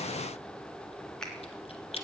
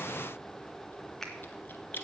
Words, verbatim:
(no speech)